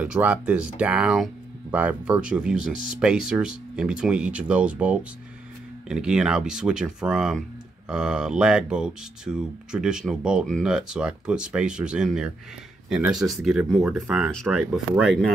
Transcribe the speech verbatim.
Drop this down by virtue of using spacers in between each of those bolts. And again, I'll be switching from uh, lag bolts to traditional bolt and nut, so I can put spacers in there, and that's just to get a more defined stripe. But for right now,